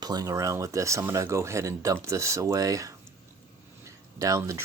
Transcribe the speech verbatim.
playing around with this. I'm gonna go ahead and dump this away down the